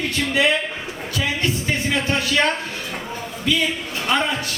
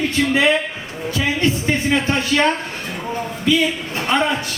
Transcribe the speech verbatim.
içinde kendi sitesine taşıyan bir araç.